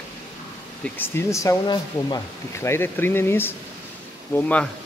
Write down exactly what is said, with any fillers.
Textilsauna, wo man bekleidet drinnen ist, wo man